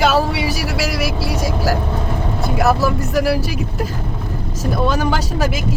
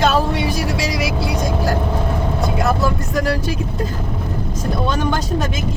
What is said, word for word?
Kalmayayım, şimdi beni bekleyecekler. Çünkü ablam bizden önce gitti. Şimdi ovanın başında bekleyecek.